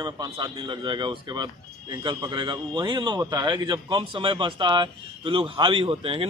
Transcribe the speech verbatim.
में पाँच सात दिन लग जाएगा, उसके बाद एंकल पकड़ेगा। वही ना होता है कि जब कम समय बचता है तो लोग हावी होते हैं कि